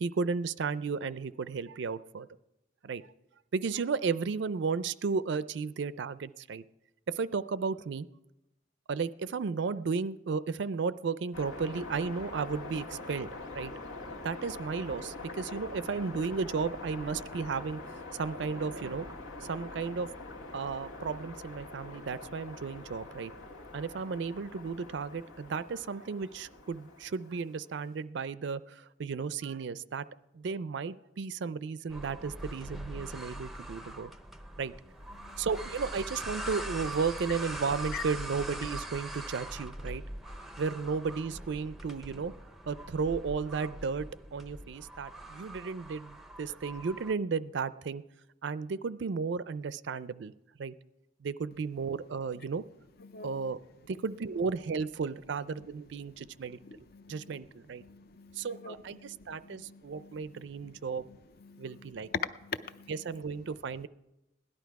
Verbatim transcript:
he could understand you and he could help you out further, right? Because you know everyone wants to achieve their targets, right? If I talk about me, or like if I'm not doing uh, if I'm not working properly, I know I would be expelled, right? That is my loss, because you know if I'm doing a job, I must be having some kind of, you know some kind of uh, problems in my family. That's why I'm doing job, right? And if I'm unable to do the target, that is something which could should be understood by the, you know seniors, that there might be some reason, that is the reason he is unable to do the work, right? So, you know I just want to uh, work in an environment where nobody is going to judge you, right? Where nobody is going to, you know uh, throw all that dirt on your face, that you didn't did this thing, you didn't did that thing. And they could be more understandable, right? They could be more, uh, you know uh, they could be more helpful rather than being judgmental judgmental, right? So uh, I guess that is what my dream job will be like. Yes, I'm going to find it.